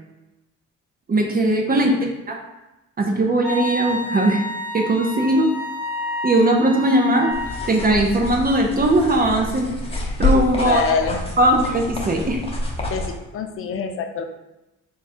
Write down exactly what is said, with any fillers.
Me quedé con la idea, así que voy a ir a buscar qué consigo y en una próxima llamada te estaré informando de todos los avances rumbo a dos mil veintiséis. Que si consigues exacto.